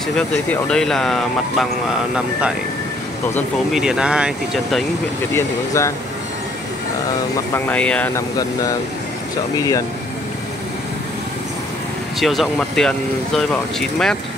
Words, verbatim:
Xin phép giới thiệu đây là mặt bằng nằm tại tổ dân phố My Điền A hai, thị trấn Tánh, huyện Việt Yên, tỉnh Bắc Giang. À, mặt bằng này nằm gần chợ My Điền. Chiều rộng mặt tiền rơi vào chín mét,